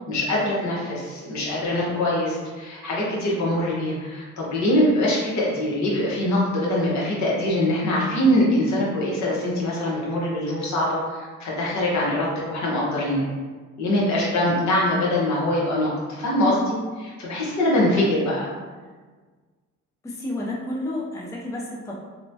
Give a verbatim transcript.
مش قادرة أتنفّس، مش قادرة أنام كويس، حاجات كتير بامُر بيها. طَب ليه ما بيبقاش في تقدير، ليه بيبقى في نقد بدل ما يبقى في تقدير إن إحنا عارفين إنِّك إنسانة كويسة، بس أنتِ مثلًا بتمُرّي بظروف صعبة، فده خارج عن إرادتِك وإحنا مقدّرينِك، ليه ما يبقاش دم دعم بدل ما هو يبقى نقد، فاهمة قصدي؟ فباحس إن أنا بانفجر بقى. بُصّي، هو ده كُلّه عايزاكِ بس تط